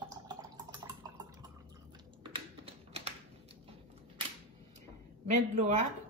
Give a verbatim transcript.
Med blå